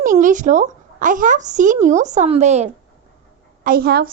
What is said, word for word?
ఇంగ్లీష్లో I have seen you somewhere. I have